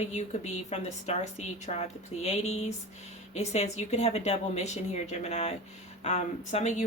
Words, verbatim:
You could be from the Starseed tribe, the Pleiades. It says you could have a double mission here, Gemini. Um, some of you